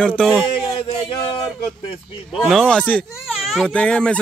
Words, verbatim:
Señor, todo. No, así. Protégeme.